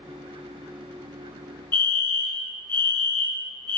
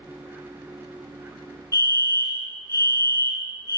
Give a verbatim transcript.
(no speech)